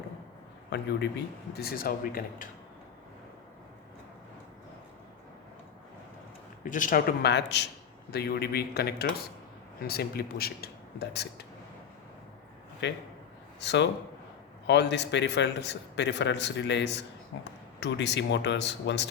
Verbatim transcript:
on U D P. This is how we connect. You just have to match the U D P connectors and simply push it. That's it. Okay, so all these peripherals, peripherals relays, two D C motors, one